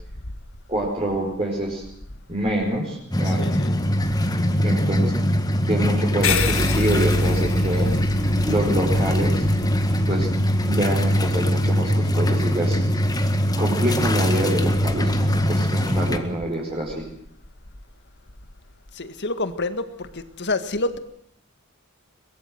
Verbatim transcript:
cuatro veces menos, claro. Entonces tiene mucho poder positivo y eso hace que los locales pues vean cosas mucho más costosas y les complican la vida de los locales, pues en realidad no debería ser así. Sí, sí lo comprendo porque, o sea, sí lo